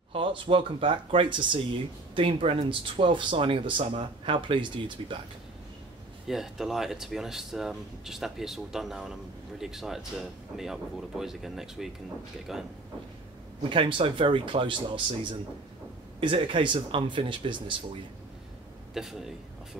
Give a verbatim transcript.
Hearts, welcome back. Great to see you. Dean Brennan's twelfth signing of the summer. How pleased are you to be back? Yeah, delighted to be honest. Um, just happy it's all done now, and I'm really excited to meet up with all the boys again next week and get going. We came so very close last season. Is it a case of unfinished business for you? Definitely. I feel